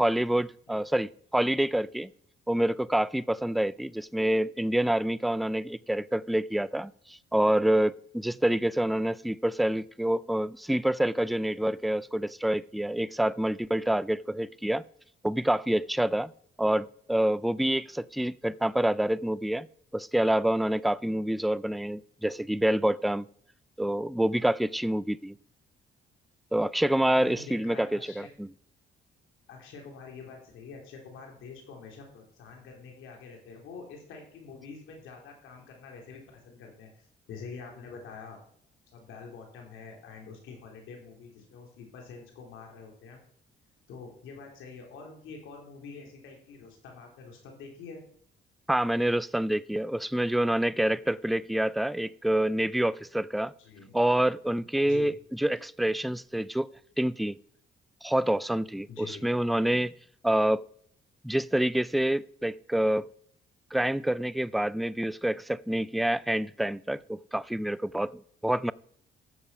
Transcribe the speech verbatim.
Hollywood अ, sorry holiday करके, वो मेरे को काफ़ी पसंद आई थी, जिसमें इंडियन आर्मी का उन्होंने एक कैरेक्टर प्ले किया था और जिस तरीके से उन्होंने स्लीपर सेल को अ, स्लीपर सेल का जो नेटवर्क है उसको डिस्ट्रॉय किया, एक साथ मल्टीपल टारगेट को हिट किया, वो भी काफ़ी अच्छा था और अ, वो भी एक सच्ची घटना पर आधारित मूवी है। उसके अलावा उन्होंने काफ़ी मूवीज़ और बनाई हैं, जैसे कि बेल बॉटम, तो वो भी काफ़ी अच्छी मूवी थी। तो अक्षय कुमार इस फील्ड में काफ़ी अच्छा करा। हुँ। अक्षय कुमार ये बात सही है, अक्षय कुमार देश को हमेशा प्रोत्साहन करने के लिए आगे रहते हैं। वो इस टाइप की मूवीज़ में ज़्यादा काम करना वैसे भी पसंद करते हैं। जैसे कि आपने बताया अ, बेल बॉटम है एंड उसकी हॉलिडे मूवी जिसमें वो स्लीपर सेल्स को मार रहे होते हैं। तो ये बात सही है और उनकी एक और मूवी है इसी टाइप की रुस्तम, आपने रुस्तम देखी है? हाँ, मैंने रुस्तम देखी है। उसमें जो उन्होंने कैरेक्टर प्ले किया था एक नेवी ऑफिसर का, जी, और उनके जी, जो एक्सप्रेशंस थे, जो एक्टिंग थी, बहुत ऑसम थी। जी, उसमें उन्होंने अ, जिस तरीके से लाइक क्राइम करने के बाद में भी उसको एक्सेप्ट नहीं किया एंड टाइम तक, वो काफ़ी मेरे को बहुत बहुत